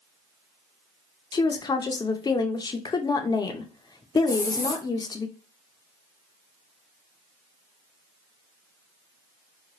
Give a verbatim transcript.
She was conscious of a feeling which she could not name. Billy was not used to be